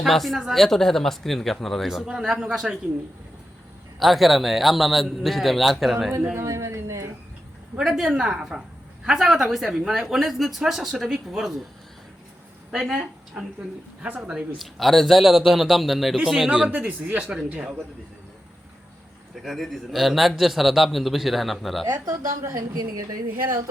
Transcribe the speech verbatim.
মাছ এত টাকা মাছ কিনেন কি আপনারা দেখুন আপনি কাঁসাই কিনি আর কেরা নেই আমরা না বেশি দাম আর কেরা নেই ওটা দেন না আপা হাসা কথা কইছি আমি মানে অনেক ছয় সাতশো টাকা বিকবো বড় জোর তাই না আমি তো হাসা কথা কইছি আরে যাইলারা তো না দাম দেন না একটু কমাই দিন নগদ দিছি জিজ্ঞাসা করেন ঠিক নগদ দিছি টাকা দিয়ে দিছেন নাটজের সারা দাম কিন্তু বেশি রাখেন আপনারা এত দাম রাখেন কিনি গেলে হেরাও